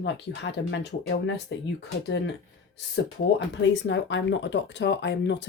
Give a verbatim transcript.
like you had a mental illness that you couldn't support. And please note, I'm not a doctor, I am not